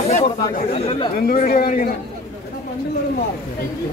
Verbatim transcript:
എന്ത് വീഡിയോ കാണിക്കുന്നത്?